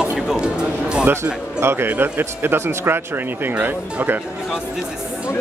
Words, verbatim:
Off you go. Does it, okay, that, it's, it doesn't scratch or anything, right? Okay. Because this is